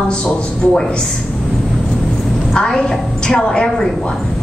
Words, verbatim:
council's voice. I tell everyone